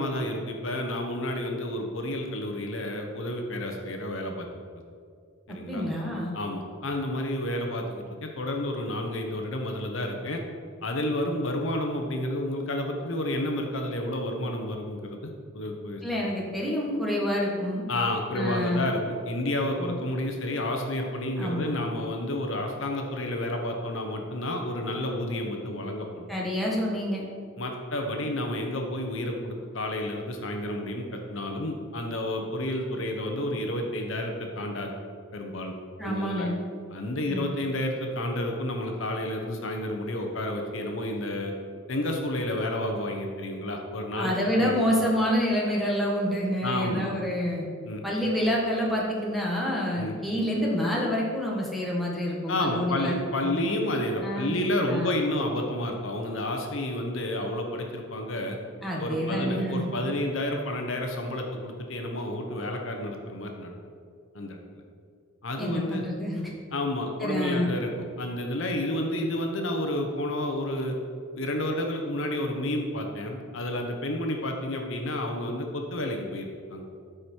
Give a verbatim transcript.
தான் இருக்கு. இப்ப நான் முன்னாடி வந்து ஒரு பொறியியல் கல்லூரியில உதவி பேராசிரியரா வேலை பார்த்துட்டு இருந்தேன். சரிங்களா? அப்டிங்களா? ஆமா. அந்த மாரி வேலை பார்த்துக்கிட்டு இருக்கேன். தொடர்ந்து ஒரு நான்கு, ஐந்து வருடம் அதுல தான் இருக்கேன். அதில் வரும் வருமானம் அப்படிங்கிறது உங்களுக்கு அத பத்தி ஒரு எண்ணம் இருக்கா? அதுல எவ்வளோ வருமானம் வரும்ங்கிறது? உதவி இல்ல புரியுது. எனக்கு தெரியும் குறைவா இருக்கும். ஆ ஆ குறைவாக தான் இருக்கும். இந்தியாவ பொறுத்தமுடியும் சரி, ஆசிரியர் பணிங்கிறது ஆமா. நாம வந்து ஒரு அரசாங்க துறையில வேலை பார்த்தோம்னா மட்டும் தான் ஒரு நல்ல ஊதியம் வந்து வழங்கப்படும். சரியா சொன்னீங்க. மத்தபடி நாம எங்க போய் உயிர குடுத்து காலையிலிருந்து சாயந்திரம் முடியும் கத்துனாலும், அந்த பொறியியல் துறையில வந்து ஒரு இருபத்தி ஐந்தாயிரம் தாண்டாது பெரும்பாலும் அந்த இதுல. ஆமாங்க. அந்த இருபத்தி ஐந்தாயிரம் தாண்டறதுக்கும் நம்மள காலையிலிருந்து சாயந்திரம் முடிய உட்கார வச்சு என்னமோ இந்த செங்க சூளையில வேலை வாங்குவாய்ங்க தெரியுங்களா? ஒரு அத நாளைக்கு விட மோசமான நிலைமைகள்லாம் உண்டுங்க. ஏன்னா ஆமா. ஒரு ம். பள்ளி விழாக்கள்லாம் பார்த்தீங்கன்னா, ம். கீழேருந்து மேல வரைக்கும் நம்ம செய்ற மாதிரி இருக்கும். ஆமா. பலூன் பள்ளி எல்லாம் கட்டும். பள்ளியும் அதேதான். ஆ, பள்ளியில ஆ ரொம்ப இன்னும் அபத்தமா இருக்கும். அவங்க அந்த ஆசிரியை வந்து அவ்வளோ படிச்சிருப்பாங்க. ஒரு பதின அதேதாங்க. ஒரு பதினைந்தாயிரம் பன்னிரண்டாயிரம் சம்பளத்த குடுத்துட்டு என்னமோ வூட்டு வேலைக்காரன் நடத்துற மாரி நடத்தும். அந்த இடத்துல. அது என்ன வந்து பண்றது? ஆமா. சரி ஆ. கொடுமையா தான் இருக்கும். அந்த இதுல இது வந்து இது வந்து நான் ஒரு போன ஒரு இரண்டு வருடங்களுக்கு முன்னாடி ஒரு மீம் பார்த்தேன். அதுல அந்த பெண்மணி பார்த்தீங்க அப்டின்னா, அவங்க வந்து கொத்து வேலைக்கு போயிருக்காங்க.